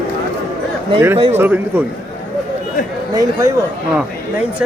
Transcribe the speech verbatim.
nine five ಸ್ವಲ್ಪ ಹಿಂದಕ್ಕೆ ಹೋಗಿ ನೈನ್ ಫೈವ್ ಹಾಂ ನೈನ್